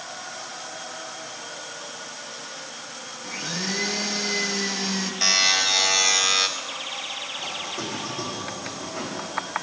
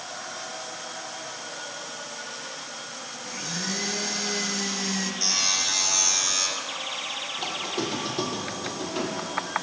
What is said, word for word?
(no speech)